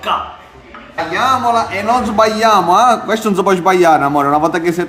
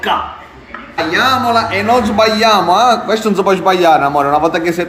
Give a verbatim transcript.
Sbagliamola e non sbagliamo, eh? Questo non si può sbagliare, amore, una volta che sei